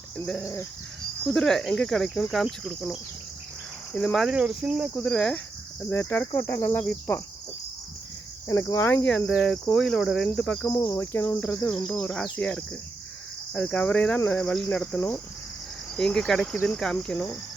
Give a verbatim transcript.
இந்த குதிரை எங்கே கிடைக்கும்னு காமிச்சு கொடுக்கணும். இந்த மாதிரி ஒரு சின்ன குதிரை அந்த டெரக்கோட்டாலெல்லாம் விற்பான். எனக்கு வாங்கி அந்த கோயிலோட ரெண்டு பக்கமும் வைக்கணுன்றது ரொம்ப ஒரு ஆசையாக இருக்குது. அதுக்கு அவரே தான் வழி நடத்தணும், எங்கே கிடைக்குதுன்னு காமிக்கணும்.